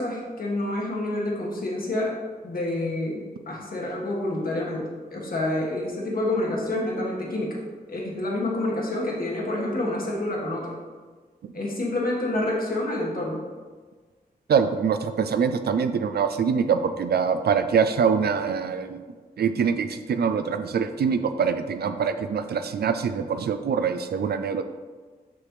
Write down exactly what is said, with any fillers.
que no es a un nivel de conciencia de hacer algo voluntariamente. O sea, este tipo de comunicación es netamente química. Es la misma comunicación que tiene, por ejemplo, una célula con otra. Es simplemente una reacción al entorno. Claro, nuestros pensamientos también tienen una base química, porque la, para que haya una... Eh, tienen que existir neurotransmisores químicos para que, tengan, para que nuestra sinapsis de por sí ocurra, y según el neuro